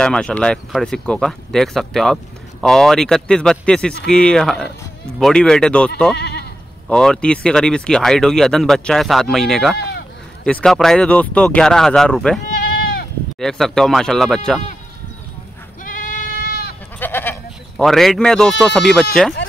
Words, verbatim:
है माशाल्लाह खड़े सिक्कों का, देख सकते हो आप। और इकतीस बत्तीस इसकी बॉडी वेट है दोस्तों, और तीस के करीब इसकी हाइट होगी। अदन बच्चा है सात महीने का। इसका प्राइस है दोस्तों ग्यारह हज़ार रुपये। देख सकते हो माशाल्लाह बच्चा। और रेट में दोस्तों सभी बच्चे